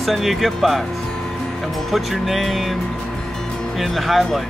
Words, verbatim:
Send you a gift box, and we'll put your name in the highlight.